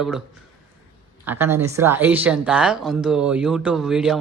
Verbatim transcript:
ಬಿಡು ಅಕ್ಕ, ನನ್ನ ಹೆಸರು ಆಯುಷ್ ಅಂತ. ಒಂದು ಯೂಟ್ಯೂಬ್ ವಿಡಿಯೋ